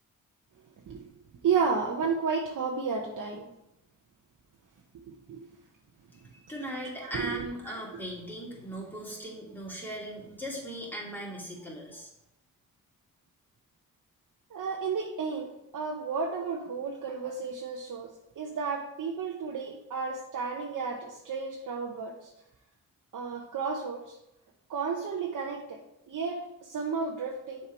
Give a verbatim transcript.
Yeah, one quiet hobby at a time. Tonight I'm uh, painting, no posting, no sharing, just me and my messy colors. Uh, in the end, uh, what our whole conversation shows is that people today are standing at strange crowdwords, uh, crossroads, constantly connected, yet somehow drifting